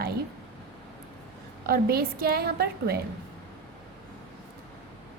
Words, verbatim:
Five और base क्या है यहाँ पर ट्वेल्व।